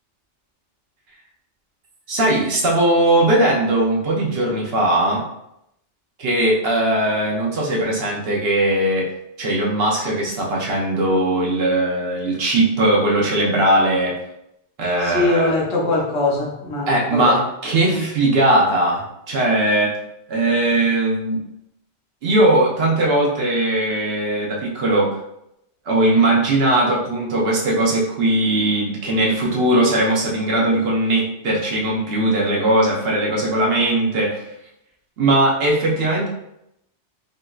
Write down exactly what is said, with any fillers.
Sai, stavo vedendo un po' di giorni fa che eh, non so se hai presente che c'è Elon Musk che sta facendo il, il chip, quello cerebrale. Sì, ho eh, letto qualcosa, ma eh, vabbè. ma che figata! Cioè, eh, io tante volte da piccolo ho immaginato appunto queste cose qui, che nel futuro saremo stati in grado di connetterci ai computer, le cose, a fare le cose con la mente, ma effettivamente.